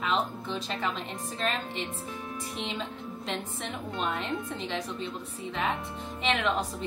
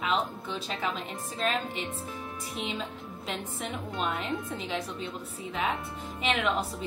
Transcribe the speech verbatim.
out, go check out my Instagram. It's Team Benson Wines, and you guys will be able to see that. And it'll also be